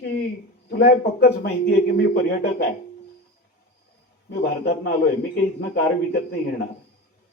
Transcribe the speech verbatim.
की तुला हे पक्कच माहिती आहे की मी पर्यटक आहे, मी भारतातनं आलोय, मी काही इथनं कार विकत नाही घेणार,